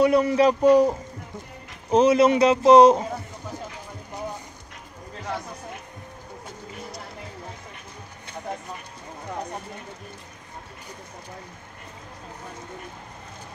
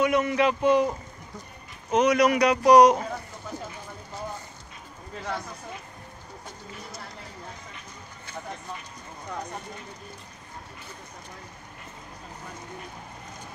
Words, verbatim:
Ulongga po. Ulongga po.